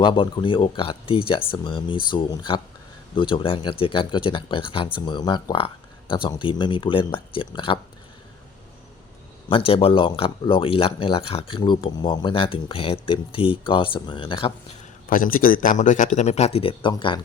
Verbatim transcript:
ว่าบอลคู่นี้โอกาสที่จะเสมอมีสูงครับดูจบแรงการเจอกันก็จะหนักไปทางเสมอมากกว่าทั้งสองทีมไม่มีผู้เล่นบาดเจ็บนะครับมั่นใจบอลลองครับลองอิรักในราคาครึ่งลูกผมมองไม่น่าถึงแพ้เต็มที่ก็เสมอนะครับฝากจำที่กดติดตามมาด้วยครับจะได้ไม่พลาดทีเด็ดต้องการ